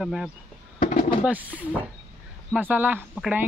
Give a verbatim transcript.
मैं अब बस मसाला पकड़ाएंगे।